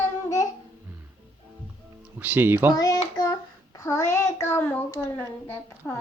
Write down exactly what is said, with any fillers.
근데 혹시 이거? 벌거 벌거 먹었는데 벌.